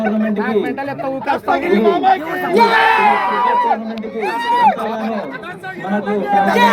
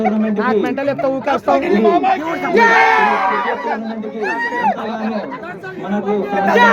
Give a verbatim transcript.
tournament కి tournament కి ఎంతగానో మనకు